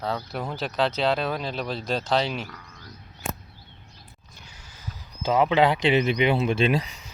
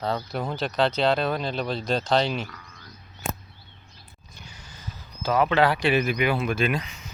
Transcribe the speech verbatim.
આ વખતે શું છે કાચી આરે હોય ને એટલે પછી થાય નહીં. તો આપણે હાકી દીધી ભેહું બધીને